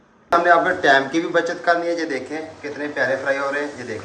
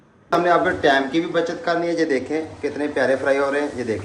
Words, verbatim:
हमने आपका टाइम की भी बचत करनी है। ये देखें कितने प्यारे फ्राई हो रहे हैं, ये देखें।